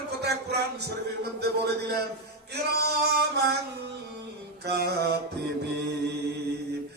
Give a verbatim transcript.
কথা কোরআন শরীফের মধ্যে বলে দিলেন, কিরামান কাতিবিন।